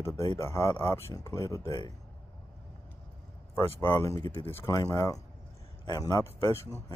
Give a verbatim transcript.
Today, the hot option play today. First of all, let me get the disclaimer out. I am not professional.